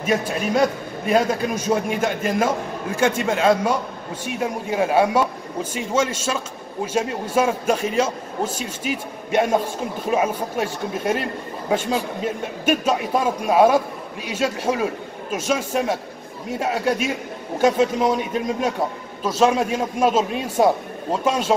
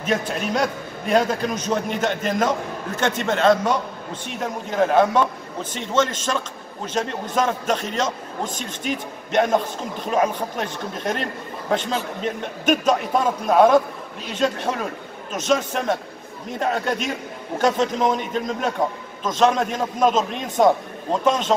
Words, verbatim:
ديال التعليمات. لهذا كنوجهوا هذا النداء ديالنا للكاتبه العامه والسيده المديره العامه والسيد والي الشرق وجميع وزاره الداخليه والسي الفتيت بان خصكم تدخلوا على الخط الله يجزيكم بخيرين باش ضد اثاره النعارات لايجاد الحلول. تجار السمك ميناء اكادير وكافه الموانئ ديال المملكه، تجار مدينه الناظور بن ينصار وطنجه